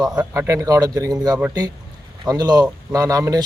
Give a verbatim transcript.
attend కావడం జరిగింది కాబట్టి అందులో నా నామినేషన్